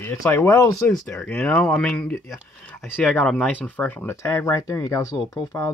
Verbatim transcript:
It's like, what else is there, you know? I mean, I see I got them nice and fresh on the tag right there. You got this little profile